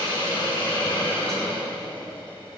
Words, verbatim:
(no speech)